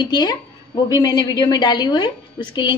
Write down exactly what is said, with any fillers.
थी है वो भी मैंने वीडियो में डाली हुई है, उसकी लिंक